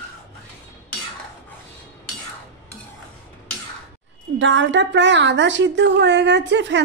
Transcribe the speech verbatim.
ডালটা প্রায় আধা সিদ্ধ হয়ে গেছে।